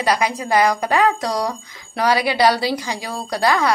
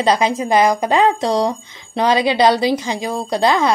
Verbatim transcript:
ᱫᱟᱠᱟᱧ ᱪᱚᱸᱫᱟ ᱟᱠᱟᱫᱟ ᱛᱚ ᱱᱚᱣᱟ ᱨᱮᱜᱮ ᱰᱟᱞ ᱫᱩᱧ ᱠᱷᱟᱸᱡᱚ ᱟᱠᱟᱫᱟ